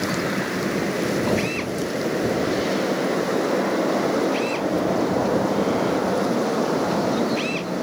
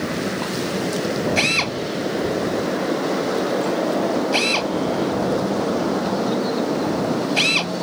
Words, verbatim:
(no speech)